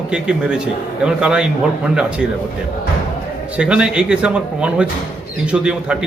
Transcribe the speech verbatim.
কে কে মেরেছে এবং কারা ইনভলভমেন্ট আছে এর মধ্যে। সেখানে এই কেসে আমার প্রমাণ হয়েছে তিনশো দিয়ে এবং থার্টি